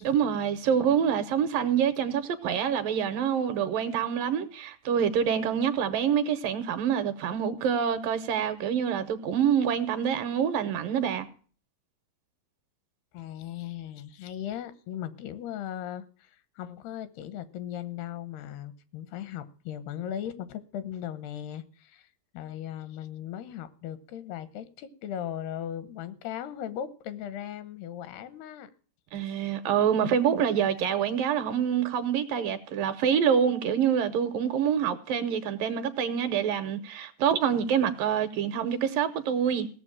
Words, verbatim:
Đúng rồi, xu hướng là sống xanh với chăm sóc sức khỏe là bây giờ nó được quan tâm lắm. Tôi thì tôi đang cân nhắc là bán mấy cái sản phẩm là thực phẩm hữu cơ coi sao, kiểu như là tôi cũng quan tâm tới ăn uống lành mạnh đó bà. À, hay á, nhưng mà kiểu ờ, không có chỉ là kinh doanh đâu mà cũng phải học về quản lý marketing đồ nè. Rồi ờ, mình mới học được cái vài cái trick cái đồ rồi quảng cáo Facebook, Instagram hiệu quả lắm á. À, ừ mà Facebook là giờ chạy quảng cáo là không không biết target là phí luôn, kiểu như là tôi cũng cũng muốn học thêm về content marketing á để làm tốt hơn những cái mặt ờ, truyền thông cho cái shop của tôi.